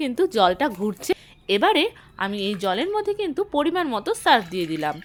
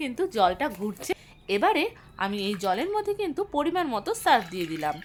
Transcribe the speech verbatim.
কিন্তু জলটা ঘুরছে। এবারে আমি এই জলের মধ্যে কিন্তু পরিমাণ মতো সার্ফ দিয়ে দিলাম।